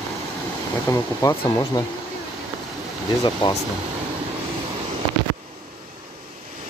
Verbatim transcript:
Поэтому купаться можно безопасно.